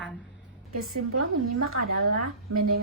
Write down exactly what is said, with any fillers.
Kesimpulan menyimak adalah mendengar